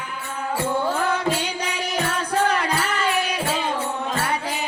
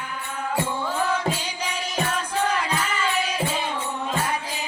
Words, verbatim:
(no speech)